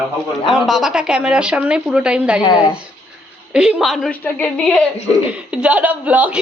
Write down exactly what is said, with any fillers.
আমার বাবাটা ক্যামেরার সামনে পুরো টাইম দাঁড়িয়ে আছে এই মানুষটাকে নিয়ে যারা ব্লগ